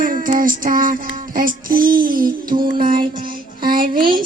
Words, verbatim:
Fantastic tonight. I wish